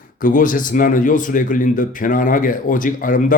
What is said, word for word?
그곳에서 나는 요술에 걸린 듯 편안하게 오직 아름다운